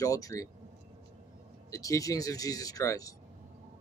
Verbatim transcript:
adultery. The teachings of Jesus Christ.